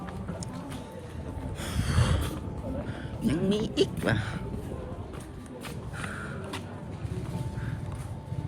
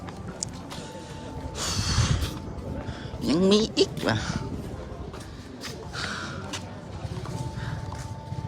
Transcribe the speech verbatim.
ยังมีอีกว่ะ